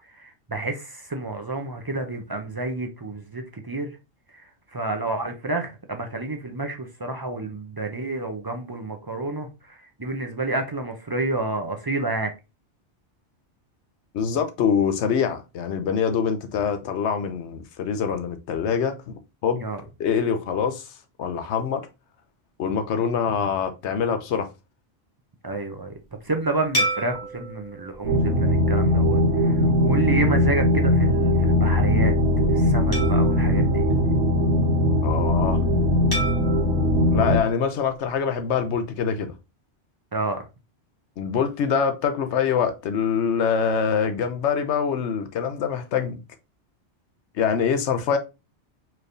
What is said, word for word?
بحس معظمها كده بيبقى مزيت والزيت كتير. فلو على الفراخ ابقى خليني في المشوي الصراحة، والبانيه لو جنبه المكرونة. دي بالنسبة لي أكلة مصرية أصيلة يعني. بالظبط، وسريعة يعني. البانيه يا دوب انت تطلعه من الفريزر ولا من التلاجة، هوب يا اقلي وخلاص، ولا حمر. والمكرونة بتعملها بسرعة. أيوه أيوه. طب سيبنا بقى من الفراخ وسيبنا من اللحوم وسيبنا من الكلام دوت. وقول لي إيه مزاجك كده في ال- في البحريات، السمك بقى والحاجات دي. اه، لا يعني مثلا اكتر حاجة بحبها البولتي كده كده. اه. البولتي ده بتاكله في اي وقت. الجمبري بقى والكلام ده محتاج يعني ايه صرفية